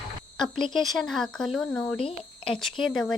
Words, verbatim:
application ಹಾಕಲು ನೋಡಿ H K ದವರಿಗೆ